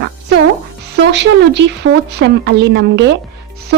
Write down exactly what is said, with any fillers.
so sociology fourth sem ಅಲ್ಲಿ ನಮಗೆ